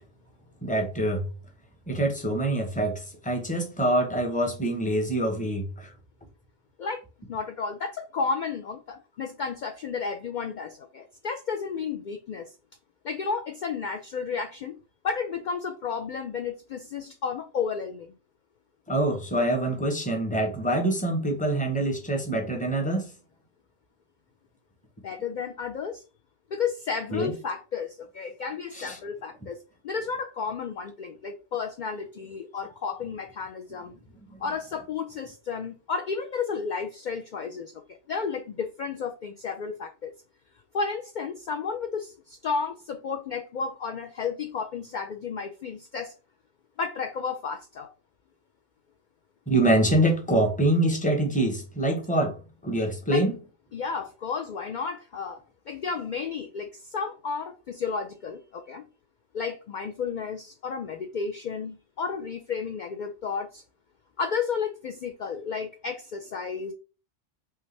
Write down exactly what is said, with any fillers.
That uh, it had so many effects. I just thought I was being lazy or weak. Like, not at all. That's a common no, misconception that everyone does. Okay, stress doesn't mean weakness. Like you know, it's a natural reaction, but it becomes a problem when it's persist or no, overwhelming. Oh, so I have one question that why do some people handle stress better than others? Better than others because several Yes. factors. Okay, it can be several factors. There is not a common one thing like personality or coping mechanism or a support system or even there is a lifestyle choices. Okay, there are like difference of things, several factors. For instance, someone with a s- strong support network or a healthy coping strategy might feel stressed but recover faster. You mentioned that copying strategies. Like what? Could you Like, explain? yeah, of course, why not? Uh, like, there are many, like, some are physiological, okay, like mindfulness or a meditation or a reframing negative thoughts. Others are like physical, like exercise